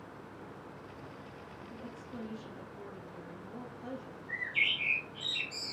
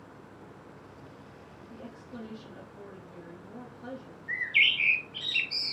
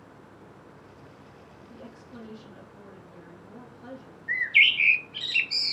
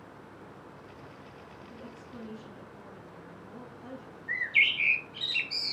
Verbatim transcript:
The explanation afforded Gary more pleasure